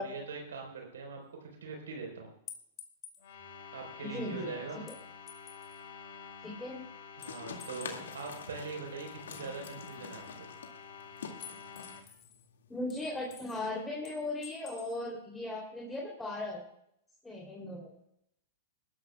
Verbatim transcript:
ये तो एक काम करते हैं, मैं आपको फिफ्टी फिफ्टी देता हूँ, आपके लिए जी इजी हो जी जाएगा। ठीक है। ठीक है। हाँ तो आप पहले ही बताइए किससे ज़्यादा कंफ्यूजन है आपको। मुझे अठारहवें में हो रही है, और ये आपने दिया ना बारह से इन दोनों।